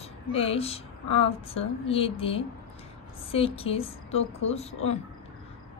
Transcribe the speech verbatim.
beş, altı, yedi, sekiz, dokuz, on.